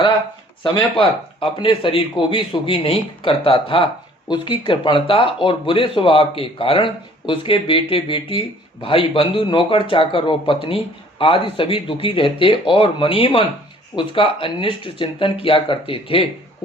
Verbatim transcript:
समय पर अपने शरीर को भी सुखी नहीं करता था। उसकी कृपणता और बुरे स्वभाव के कारण उसके बेटे बेटी, भाई बंधु, नौकर चाकर और पत्नी आदि सभी दुखी रहते और मन ही मन उसका अनिष्ट चिंतन किया करते थे।